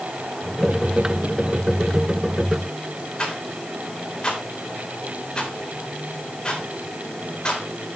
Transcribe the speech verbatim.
(no speech)